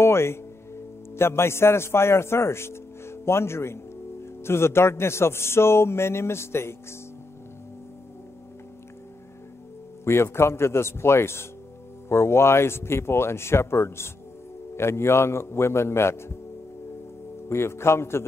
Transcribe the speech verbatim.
joy that might satisfy our thirst, wandering through the darkness of so many mistakes. We have come to this place where wise people and shepherds and young women met. We have come to